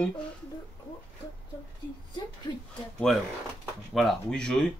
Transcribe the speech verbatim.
Ouais, voilà, oui, je.